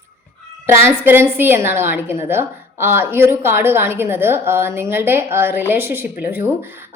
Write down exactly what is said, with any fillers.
Transparency എന്നാണ് കാണിക്കുന്നത്. ഈ ഒരു കാർഡ് കാണിക്കുന്നത് നിങ്ങളുടെ റിലേഷൻഷിപ്പിൽ ഒരു